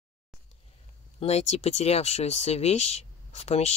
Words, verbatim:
Найти потерявшуюся вещь в помещении.